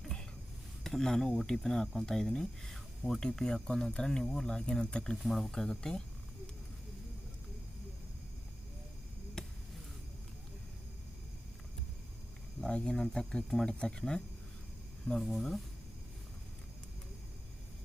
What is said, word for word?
ನಾನು O T ಪಿನ ಹಾಕ್ಕೊತಾ ಇದ್ದೀನಿ. ಒ ಟಿ ಪಿ ಹಾಕೊಂಡ ನಂತರ ನೀವು ಲಾಗಿನ್ ಅಂತ ಕ್ಲಿಕ್ ಮಾಡಬೇಕಾಗುತ್ತೆ. ಲಾಗಿನ್ ಅಂತ ಕ್ಲಿಕ್ ಮಾಡಿದ ತಕ್ಷಣ ನೋಡ್ಬೋದು